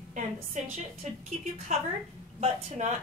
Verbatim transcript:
and cinch it to keep you covered, but to not